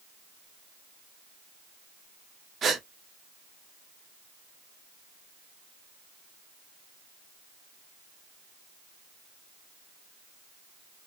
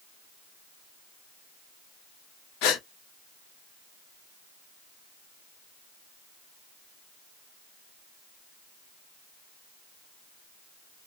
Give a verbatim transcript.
(no speech)